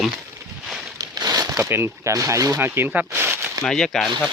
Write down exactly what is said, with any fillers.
ก็เป็นการหาอยู่หากินครับมาเยี่ยการครับ